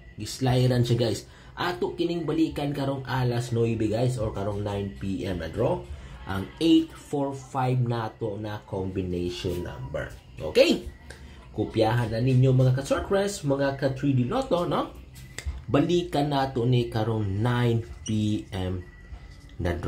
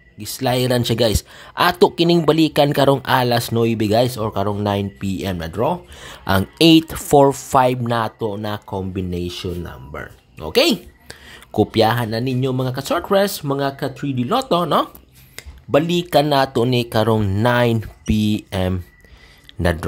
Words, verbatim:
Gislayran siya guys. Ato kining balikan karong alas nine guys or karong nine p m na draw. Ang eight four five nato na combination number. Okay? Kopyahan na ninyo mga ka-sortress, mga ka three D Lotto, no? Balikan nato ni karong nine p m na draw.